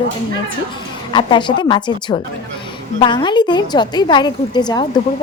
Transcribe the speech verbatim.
নিয়েছি আর তার সাথে মাছের ঝোল। বাঙালিদের যতই বাইরে ঘুরতে যাও দুপুর